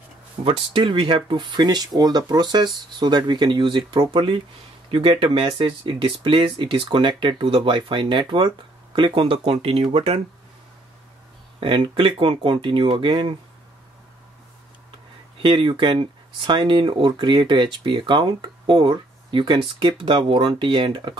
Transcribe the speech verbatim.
but still we have to finish all the process so that we can use it properly. You get a message, it displays it is connected to the Wi-Fi network. Click on the continue button and click on continue again. Here you can sign in or create a H P account, or you can skip the warranty and account.